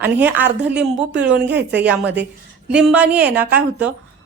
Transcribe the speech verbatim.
आणि हे अर्ध लिंबू पिळून घ्यायचं यामध्ये. लिंबाने आहे ना काय होतं,